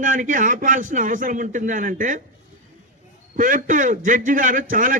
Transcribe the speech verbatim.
దానికి ఆపాల్సిన అవసరం ఉంటుంది అని అంటే కోర్టు జడ్జి గారు చాలా